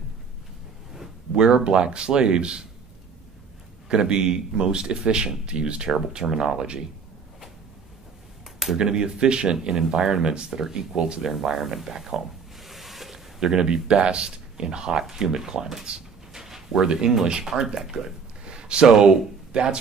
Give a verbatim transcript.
where are black slaves going to be most efficient, to use terrible terminology? They're going to be efficient in environments that are equal to their environment back home. They're going to be best in hot, humid climates, where the English aren't that good. So that's